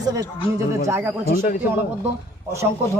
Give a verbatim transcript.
নিজেদের জায়গা করেছে, সত্যি অনবদ্য। অসংখ্য